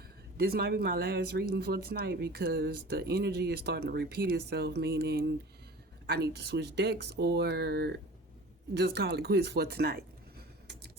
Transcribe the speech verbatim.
This might be my last reading for tonight because the energy is starting to repeat itself, meaning I need to switch decks or just call it quits for tonight.